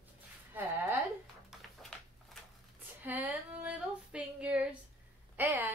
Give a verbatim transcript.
had ten little fingers and